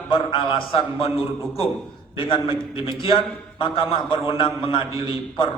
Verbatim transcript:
beralasan menurut hukum. Dengan demikian, Mahkamah berwenang mengadili per